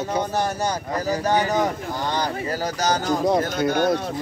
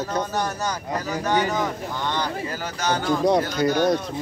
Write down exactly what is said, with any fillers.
Anak-anak, Kelodano. Ah, Kelodano.